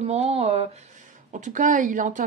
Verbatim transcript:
Euh, en tout cas, il a entamé